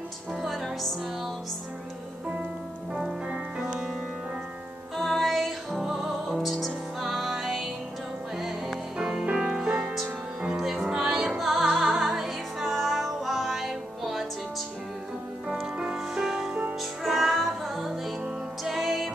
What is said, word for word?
put ourselves through. I hoped to find a way to live my life how I wanted to, traveling day